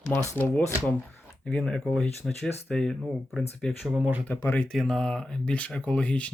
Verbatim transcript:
масло воском. Він екологічно чистий. Ну, в принципі, якщо ви можете перейти на більш екологічні